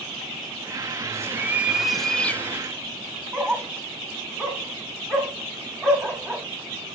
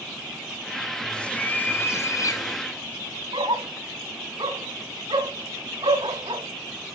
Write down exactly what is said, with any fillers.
(no speech)